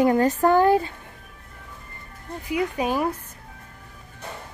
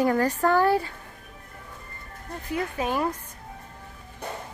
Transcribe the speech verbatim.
On this side, a few things.